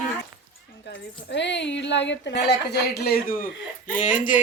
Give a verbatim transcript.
ఇంకా అది లెక్క చేయట్లేదు ఏం